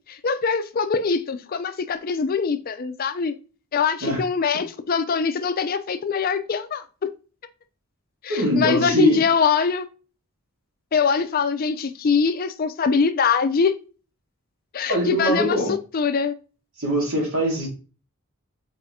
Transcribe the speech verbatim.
Não, pior que ficou bonito. Ficou uma cicatriz bonita, sabe? Eu acho que um médico plantonista não teria feito melhor que eu, não. Mas hoje em dia eu olho, eu olho e falo, gente, que responsabilidade de fazer uma sutura. Se você faz